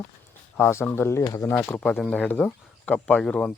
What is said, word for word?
ಹಾಸನದಲ್ಲಿ ಹದಿನಾಲ್ಕು ರೂಪಾಯಿಂದ ಹಿಡಿದು ಕಪ್ಪಾಗಿರುವಂಥ